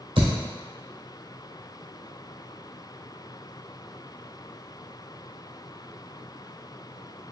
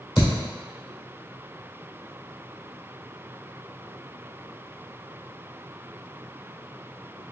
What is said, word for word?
(no speech)